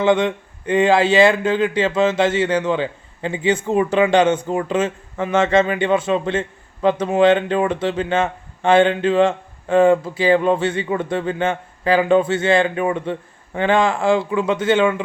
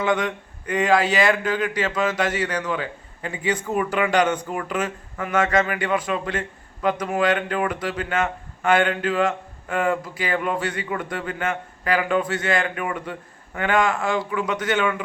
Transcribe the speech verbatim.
ഉള്ളത് ഈ അയ്യായിരം രൂപ കിട്ടിയപ്പോൾ എന്താ ചെയ്യുന്നതെന്ന് പറയാം. എനിക്ക് സ്കൂട്ടർ ഉണ്ടായിരുന്നു, സ്കൂട്ടർ നന്നാക്കാൻ വേണ്ടി വർക്ക്ഷോപ്പിൽ പത്ത് മൂവായിരം രൂപ കൊടുത്ത്, പിന്നെ ആയിരം രൂപ കേബിൾ ഓഫീസിൽ കൊടുത്ത്, പിന്നെ കറണ്ട് ഓഫീസിൽ ആയിരം രൂപ കൊടുത്ത്, അങ്ങനെ കുടുംബത്തിൽ ചിലവുണ്ട്.